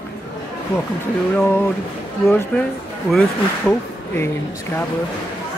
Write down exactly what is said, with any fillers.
Walking through an old Rosebery, Wordsworth Cove in Scarborough.